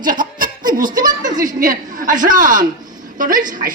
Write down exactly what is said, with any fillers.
তুই বুঝতে পারতেছিস না? আর শোন, তোর ওই